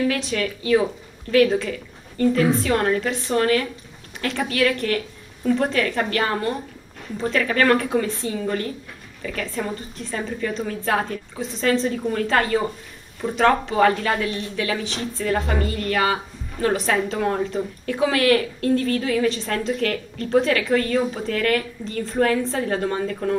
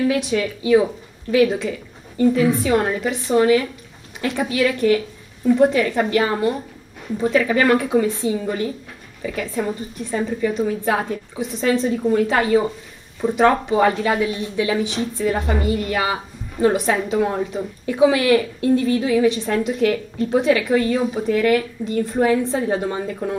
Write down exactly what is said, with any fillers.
Invece io vedo che intenziona le persone è capire che un potere che abbiamo, un potere che abbiamo anche come singoli, perché siamo tutti sempre più atomizzati. Questo senso di comunità io purtroppo, al di là del, delle amicizie, della famiglia, non lo sento molto. E come individuo io invece sento che il potere che ho io è un potere di influenza della domanda economica.